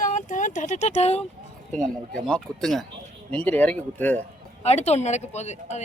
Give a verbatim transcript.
குத்துங்க, முக்கியமா குத்துங்க, நெஞ்சில இறக்கி குத்து. அடுத்து ஒன்று நடக்க போகுது.